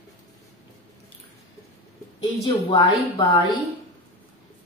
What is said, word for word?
এই যে Y by